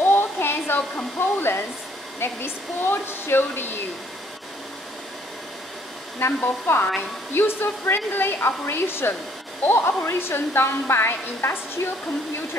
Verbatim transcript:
all kinds of components like this board showed you. Number five. User-friendly operation. All operation done by industrial computer.